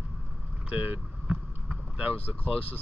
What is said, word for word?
Dude, that was the closest